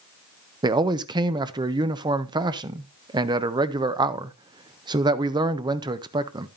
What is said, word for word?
They always came after a uniform fashion and at a regular hour, so that we learned when to expect them.